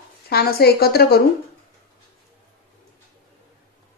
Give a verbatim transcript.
छान असं एकत्र करू.